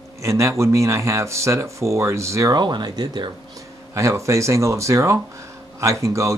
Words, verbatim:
and that would mean I have set it for zero, and I did there. I have a phase angle of zero. I can go